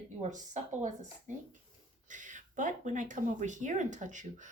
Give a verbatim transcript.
You are supple as a snake. But when I come over here and touch you,